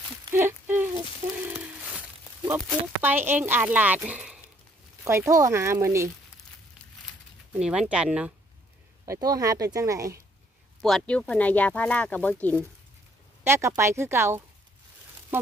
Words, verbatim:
ว่าปุ๊บไปเองอาดหลาดคอยโทรหามือนี่มือนี่วันจันทร์เนาะคอยโทรหาเป็นจังไหนปวดยุพนายาพารากับบ่กินแต่ก็ไปคือเก่า